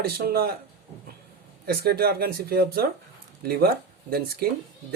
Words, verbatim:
Additional uh, excretory organs if you observe: liver, then skin.